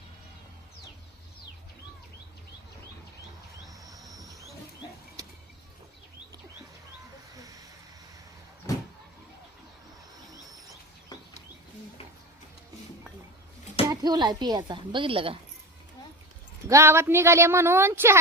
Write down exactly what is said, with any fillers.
चहा ठेवलाय पियाचा, बघितलं का? गावात निघाले म्हणून चहा